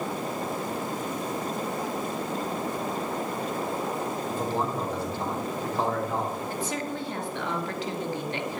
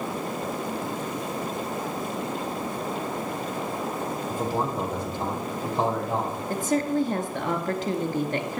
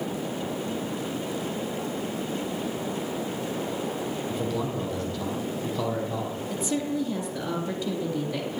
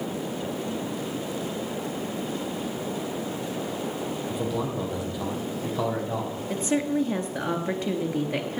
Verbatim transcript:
It's a blunt though, doesn't talk. You call it a dog. It certainly has the opportunity that